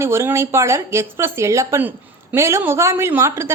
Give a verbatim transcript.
ஒருங்கிணைப்பாளர் எக்ஸ்பிரஸ் எல்லப்பன். மேலும் முகாமில் மாற்றுத்திறனாளி